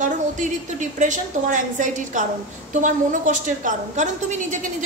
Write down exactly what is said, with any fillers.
কারণ অতিরিক্ত ডিপ্রেশন তোমার অ্যাংজাইটির কারণ, তোমার মনোকষ্টের কারণ, কারণ তুমি নিজেকে নিজে